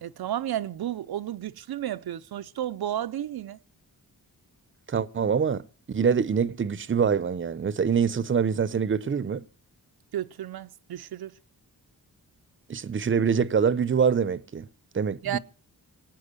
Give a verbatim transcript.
E tamam, yani bu onu güçlü mü yapıyor? Sonuçta o boğa değil yine. Tamam ama yine de inek de güçlü bir hayvan yani. Mesela ineğin sırtına binsen seni götürür mü? Götürmez, düşürür. İşte düşürebilecek kadar gücü var demek ki. Demek Yani